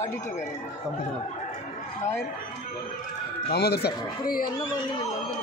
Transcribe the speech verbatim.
Auditor గారు పంపిస్తాం. Damodar sir ఇప్పుడు ఎన్న బండి